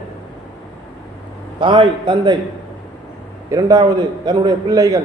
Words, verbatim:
தாய் தந்தை, இரண்டாவது தன்னுடைய பிள்ளைகள்,